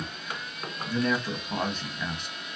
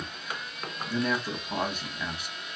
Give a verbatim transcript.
Then after a pause he asked,